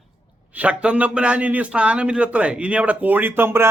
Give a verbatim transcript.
ശക്തൻ തമ്പുരാൻ ഇനി സ്ഥാനമില്ലത്രേ. ഇനി അവിടെ കോഴിത്തമ്പുരാൻ